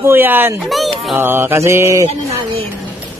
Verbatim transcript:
po yan. Uh, kasi